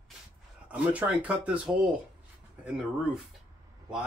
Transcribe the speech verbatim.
I'm gonna try and cut this hole in the roof